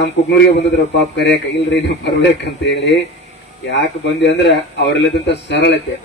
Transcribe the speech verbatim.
ನಮ್ ಕುಕ್ನೂರಿಗೆ ಬಂದಿದ್ರು ಪಾಪ ಕರೆಯಕ ಇಲ್ರಿ ನೀವು ಬರ್ಬೇಕಂತ ಹೇಳಿ. ಯಾಕೆ ಬಂದ್ವಿ ಅಂದ್ರೆ ಅವರೆಲ್ಲದಂತ ಸರಳತೆ